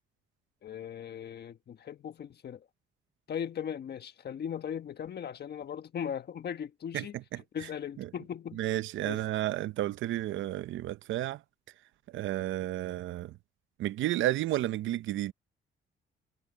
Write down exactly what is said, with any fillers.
آه، بنحبه في الفرقة. طيب تمام ماشي، خلينا طيب نكمل عشان انا برضو ما ما جبتوشي. اسأل انت. ماشي، انا انت قلت لي آه، يبقى دفاع. آه، من الجيل القديم ولا من الجيل الجديد؟